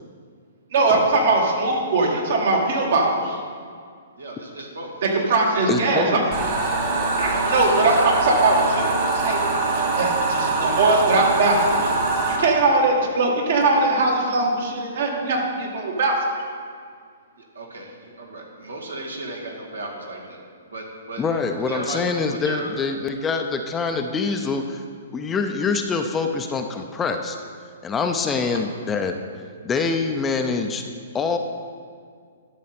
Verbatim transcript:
No, I'm talking about smooth bore. You talking about pill bottles? Yeah, it's, it's both. That can process it's gas. I'm, no, but I'm, I'm talking about the ones that I got. You can't haul that explode. You can't haul that house flammable shit in there. You have to get no valves. Yeah, okay, all right. Most of these shit ain't got no valves like that. But but right. What I'm like, saying is they they they got the kind of diesel. You're you're still focused on compressed, and I'm saying that they manage all